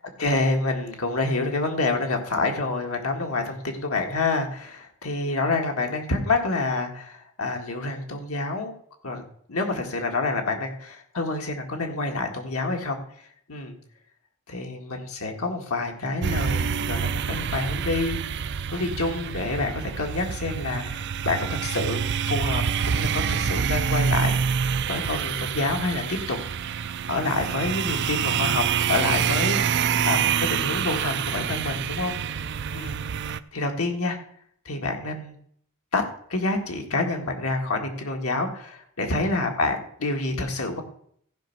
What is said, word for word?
ô kê, mình cũng đã hiểu được cái vấn đề bạn đang gặp phải rồi và nắm được vài thông tin của bạn ha. Thì rõ ràng là bạn đang thắc mắc là, à, liệu rằng tôn giáo rồi nếu mà thực sự là rõ ràng là bạn đang phân vân xem là có nên quay lại tôn giáo hay không? Ừm, thì mình sẽ có một vài cái lời, gọi là, có một vài hướng đi hướng đi chung để bạn có thể cân nhắc xem là bạn có thật sự phù hợp, cũng như có thực sự nên quay lại với con đường tôn giáo hay là tiếp tục ở lại với niềm tin vào khoa học, ở lại với, à, một cái định hướng vô thần của bản thân mình, đúng hông? Ừm, thì đầu tiên nha, thì bạn nên tách cái giá trị cá nhân bạn ra khỏi niềm tin tôn giáo để thấy là bạn điều gì thật sự